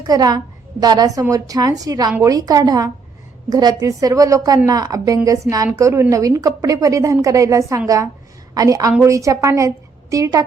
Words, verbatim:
करा, दारासमोर छानशी रांगोळी काढा. घरातील सर्व लोकांना अभ्यंग स्नान करून नवीन कपडे परिधान करायला सांगा आणि आंघोळीच्या पाण्यात तीळ टाक